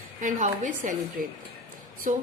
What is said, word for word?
and how we celebrate. So